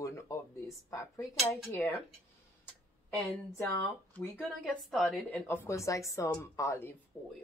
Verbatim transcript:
of this paprika here, and uh, we're gonna get started, and of course like some olive oil.